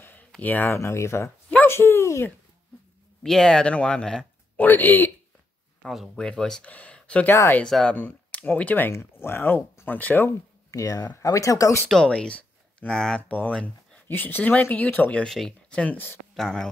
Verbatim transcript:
Yeah, I don't know either. Yoshi! Yeah, I don't know why I'm here. What did he eat? That was a weird voice. So guys, um, what are we doing? Well, want to chill? Yeah. How do we tell ghost stories? Nah, boring. You should, since when can you talk, Yoshi? Since, I don't know.